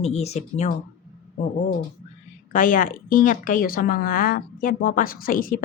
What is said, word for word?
iniisip nyo. Oo. Kaya ingat kayo sa mga yan pumapasok sa isipan